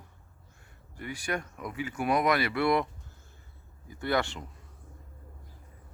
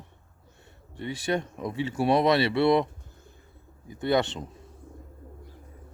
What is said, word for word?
Widzieliście? O wilku mowa nie było i tu jaszczur.